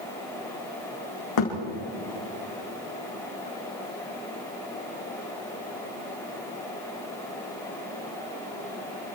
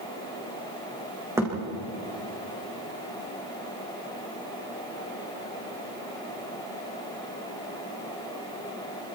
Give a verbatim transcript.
(no speech)